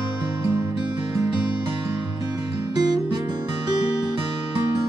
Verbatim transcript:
(no speech)